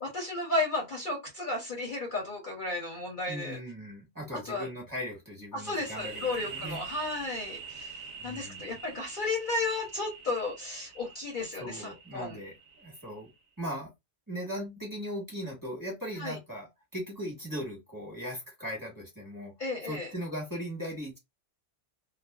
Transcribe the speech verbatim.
私の場合、ま、多少靴がすり減るかどうかぐらいの問うんうんう題で、ん。あとはあとは自分の体力と自あ、分のそうです。時間だけです労力のもんね。はい。なんですけど、うん。やっぱりガソリン代はちょっとおっきいですよね、昨そう、なん今。で、そう、まあ、値段的に大きいのと、やっぱりはい。なんか、結局いちドルこう安く買えたとしても、ええそっちええ。のガソリン代でいち